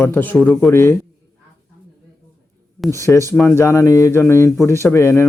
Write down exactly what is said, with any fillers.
অর্থাৎ শুরু করি শেষ মান জানা নেই, এই জন্য ইনপুট হিসাবে এন এর